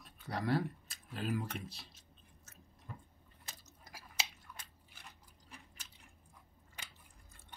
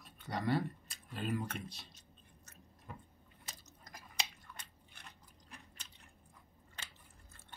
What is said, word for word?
그 다음에 열무김치.